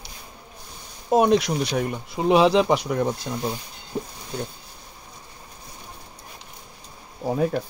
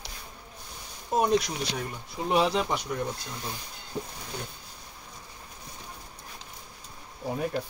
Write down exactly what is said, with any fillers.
অনেক সুন্দর শাড়িগুলো, ষোলো হাজার পাঁচশো টাকা পাচ্ছেন আপনারা। অনেক আছে।